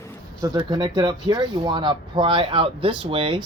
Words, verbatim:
So they're connected up here. You want to pry out this way